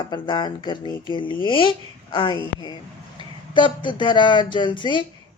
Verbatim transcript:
प्रदान करने के लिए आए हैं। तप्त धरा जल से